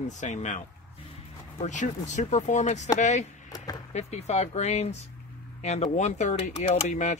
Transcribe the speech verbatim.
the same mount. We're shooting Superformance today, fifty-five grains, and the one thirty E L D match